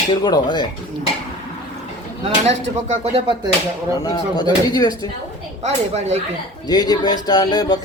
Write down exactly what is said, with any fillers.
ತಿರ್ಗೋಡು ಅದೇ ನಾನು ನೆಕ್ಸ್ಟ್ ಪಕ್ಕ ಕೊಜೆ ಪತ್ತೆ ಜಿ ಜಿ ಬೆಸ್ಟ್ ಪಾಡಿ ಪಾಡಿ ಆಯ್ತು ಜಿ ಜಿ ಬೆಸ್ಟ್ ಅಂದ್ರೆ